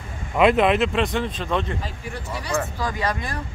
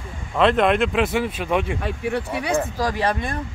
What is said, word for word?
Ajde, ajde, predsjedniče, dođi. A i pirotske vesti to objavljuju?